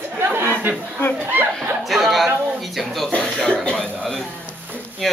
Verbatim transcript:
这个他一讲做传销赶快的，